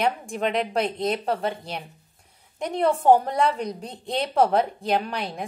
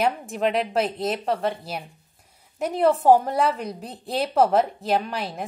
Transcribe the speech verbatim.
m divided by a power n. Then your formula will be a power m minus